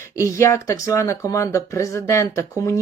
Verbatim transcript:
і як так звана команда президента комуністів